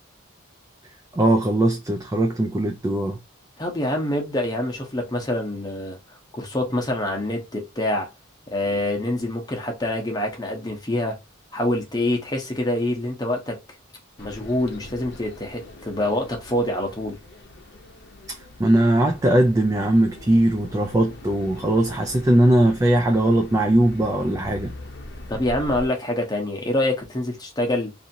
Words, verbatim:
اه خلصت، اتخرجت من كلية تجارة. طب يا عم ابدأ يا عم، شوف لك مثلا آه، كورسات مثلا على النت بتاع، آه، ننزل ممكن حتى أنا اجي معاك نقدم فيها. حاول ت- ايه تحس كده ايه اللي انت وقتك مشغول، مش لازم ت- تح- تبقى وقتك فاضي على طول. ما انا قعدت اقدم يا عم كتير واترفضت، وخلاص حسيت ان انا في حاجة غلط، معيوب بقى ولا حاجة. طب يا عم اقول لك حاجة تانية، ايه رأيك تنزل تشتغل